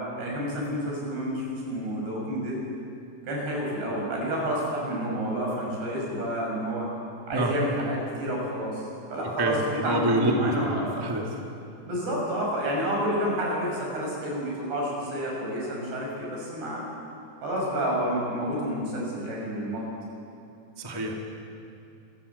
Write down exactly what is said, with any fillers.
يعني كان مثلًا في مسلسل زمان باشوفه اسمه The Walking Dead كان حلو في الأول، بعد كده خلاص فَلَح منهم هو بقى franchise وبقى إن هو عايز آه. يعمل حلقات كتيرة وخلاص، فلأ خلاص أوكي، اللي هو بيمُط في الأحداث. بالضبط آه، يعني آه كل كام حلقة بيحصل حدث حلو بيطلّعوا شخصية كويسة مش عارف إيه، بس ما خلاص بقى هو موّتوا المسلسل يعني بالمَط. صحيح.